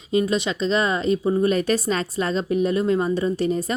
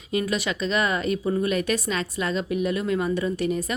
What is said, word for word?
ఇంట్లో చక్కగా ఈ పునుగులు అయితే స్నాక్స్ లాగా పిల్లలు మేమందరం తినేసాం.